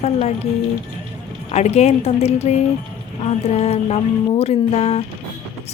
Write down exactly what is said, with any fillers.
ಸಿಂಪಲ್ಲಾಗಿ ಅಡುಗೆ ಅಂತಂದಿಲ್ರಿ, ಆದ್ರೆ ನಮ್ಮೂರಿಂದ